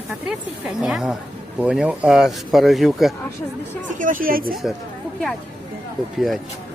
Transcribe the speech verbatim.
А тридцять п'ять, ні? Ага, поняв. А спаржівка? А шістдесят. Скільки ваші яйця? По п'ять. По п'ять.